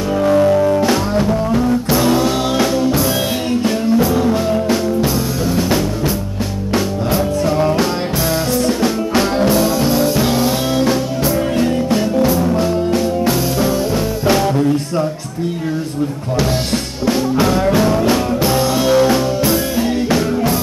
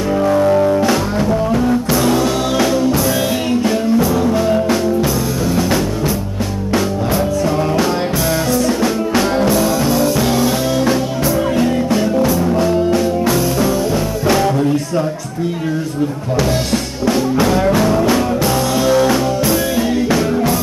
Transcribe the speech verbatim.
Such beaters with class. I